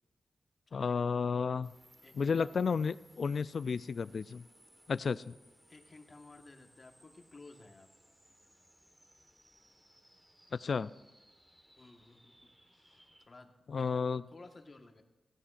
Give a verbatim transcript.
आ, एक मुझे हिंट लगता है ना उन्नी, उन्नीस सौ बीस ही कर दीजिए। अच्छा अच्छा। एक हिंट हम और दे देते हैं आपको कि क्लोज हैं आप। अच्छा। हम्म, हम्म, हम्म, थोड़ा जोर, अ, थोड़ा सा जोर लगा।